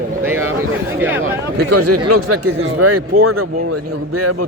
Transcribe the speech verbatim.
Because it looks like it is very portable and you'll be able